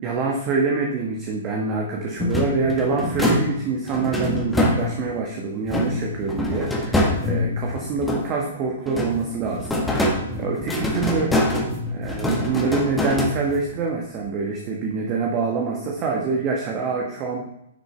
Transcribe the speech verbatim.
yalan söylemediğim için benimle arkadaş oluyorlar veya yalan söylediğim için insanlar benden uzaklaşmaya başladı, bunu yanlış yapıyorum diye. E, kafasında bu tarz korkular olması lazım. Ya, öteki türlü e, bunları nedenselleştiremezsen, böyle işte bir nedene bağlamazsa sadece yaşar, aa şu an